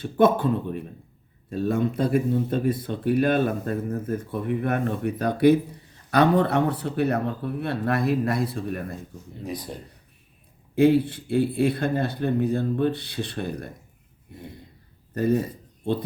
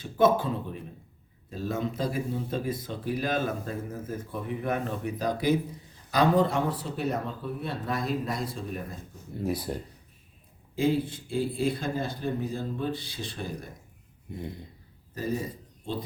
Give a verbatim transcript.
সে কখনো করিবে না। লাম তাকিদ নুন তাকিদ সকিলা লাম তাকিদ নুন তাকিদ কফিফা নফি তাকিদ আমর আমর সকিলা আমর কফিফা নাহি নাহি সকিলা নাহি কফিফা। নিশ্চয় এই এইখানে আসলে মিজান বই শেষ হয়ে যায়। তাইলে